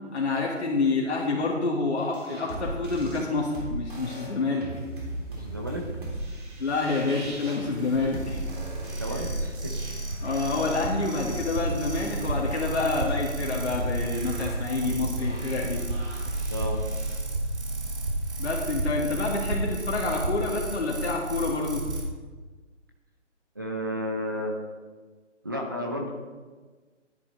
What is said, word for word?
انا عرفت ان الاهلي برضه هو الاكثر فوزا بكاس مصر، مش مش الزمالك. الزمالك؟ لا يا باشا كده مش الزمالك. اه هو الاهلي وبعد كده بقى الزمالك وبعد كده بقى باقي الفرق بقى زي مثلا اسماعيلي مصري الفرق دي. اه بس انت انت بقى بتحب تتفرج على كوره بس ولا بتلعب كوره برضه؟ أه... لا انا برضه